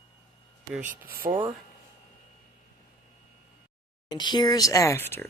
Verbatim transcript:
Here's before. And here's after.